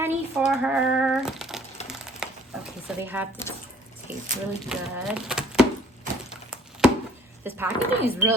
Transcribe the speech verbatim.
penny for her. Okay, so they have to taste really good. This packaging is really